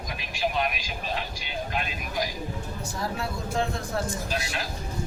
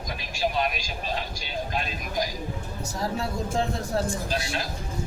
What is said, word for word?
ఒక నిమిషం ఆవేశంలో సార్ నాకు గుర్తాడతారు సార్.